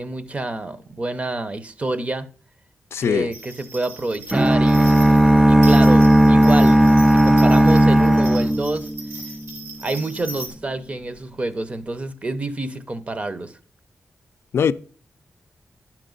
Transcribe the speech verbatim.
mucha buena historia Sí, que, que se puede aprovechar y, y claro, igual, si comparamos el uno o el dos hay mucha nostalgia en esos juegos, entonces es difícil compararlos. no, y